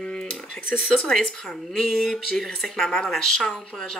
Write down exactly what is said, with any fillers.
Hum, fait que c'est ça, ça allait se promener, puis j'ai resté avec ma mère dans la chambre, genre